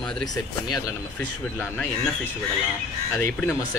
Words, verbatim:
மாதிரி செட் பண்ணி அதில் நம்ம ஃபிஷ் விடலாம்னா என்ன ஃபிஷ் விடலாம், அதை எப்படி நம்ம